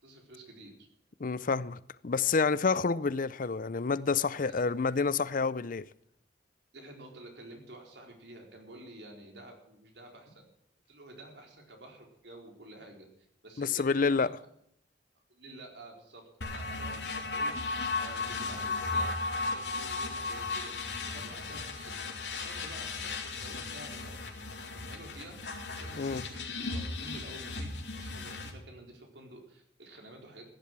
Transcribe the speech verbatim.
تصرف فلوس كتير. أمم، فاهمك، بس يعني فيها خروج بالليل حلو، يعني المادة صاحية، المدينة صاحية أوي بالليل. دي النقطة اللي كلمت واحد صاحبي فيها، كان بيقول لي يعني دهب مش دهب أحسن. قلت له هي دهب أحسن كبحر وكجو وكل حاجة، بس بس هي بالليل لأ. عارف. بالليل لا بالظبط، انا انا كنت بقول له آه، بالليل عامل ازاي، قال لي اصل بالليل حكايه كده. دهب لوحدها قصه لوحدها. شرم بقى احسن هو فعلا الحلو فيها ان انت أمم. بتصرف كتير، بتروح بالليل من الاول مفيش، ولو في مكان نضيف في الفندق الخدمات وحاجات